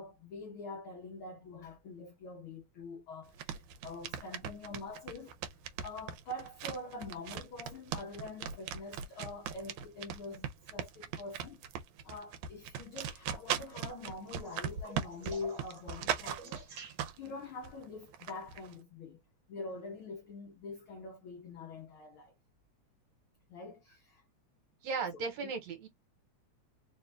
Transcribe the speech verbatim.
way they are telling that you have to lift your weight to uh, uh, strengthen your muscles. Uh, but for a normal person, other than the fitness uh, en- enthusiastic person, uh, if you just ha- want to have a normal life and normal uh, body structure, you don't have to lift that kind of weight. We are already lifting this kind of weight in our entire life, right? Yeah, So, definitely.